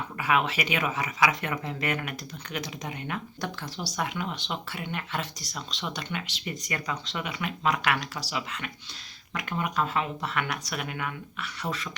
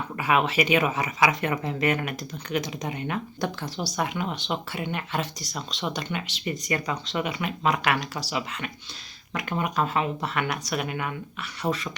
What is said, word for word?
waxaa wax yar oo caraf caraf yar baan beerana dibban kaga dardarayna dabka soo saarna waa soo karinay caraftiisaan ku soo darnay cusbadiis yar baan ku soo darnay marqaana ka soo baxnay marka marqaan waxaan u baahanaa isaga inaan hawsho